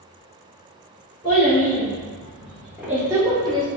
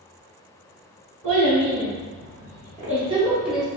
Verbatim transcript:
Hola, Mili. Estamos